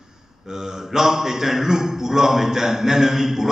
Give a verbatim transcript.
Euh, l'homme est un loup pour l'homme, est un ennemi pour l'homme.